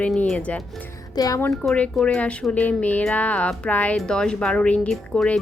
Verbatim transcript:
নিয়ে যায়। তো এমন করে করে আসলে মেয়েরা প্রায় দশ বারো রিঙ্গিত করে